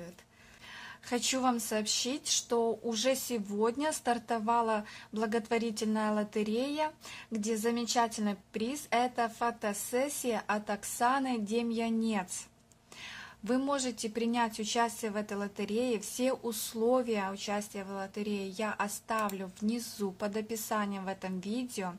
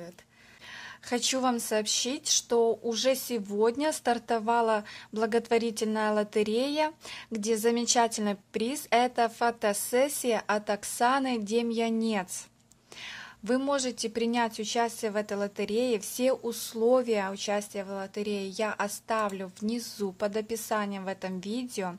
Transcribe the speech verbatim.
Хочу вам сообщить, что уже сегодня стартовала благотворительная лотерея, где замечательный приз – это фотосессия от Оксаны Демьянец. Вы можете принять участие в этой лотерее. Все условия участия в лотерее я оставлю внизу под описанием в этом видео.